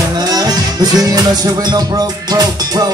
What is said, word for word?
Between you know shit with no broke, broke, broke.